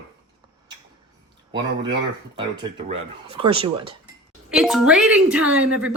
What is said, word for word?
One over the other, I would take the red. Of course you would. It's rating time, everybody.